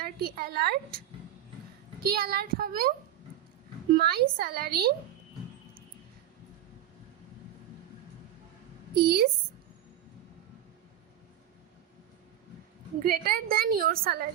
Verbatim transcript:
টি alert, কি alert হবে? মাই salary is greater than your salary.